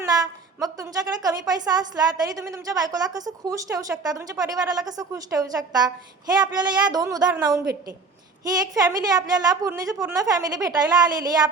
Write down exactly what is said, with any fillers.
ना, मग तुमच्याकडे कमी पैसा असला तरी तुम्ही तुमच्या बायकोला कसं खुश ठेवू शकता, तुमच्या परिवाराला कसं खुश ठेवू शकता, हे आपल्याला या दोन उदाहरणावरून भेटते. ही एक फॅमिली आपल्याला पूर्णची पूर्ण फॅमिली भेटायला आलेली.